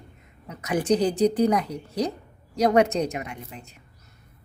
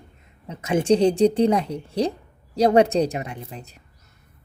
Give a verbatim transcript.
मग खालचे हे जे तीन आहे हे या वरच्या याच्यावर आले पाहिजे.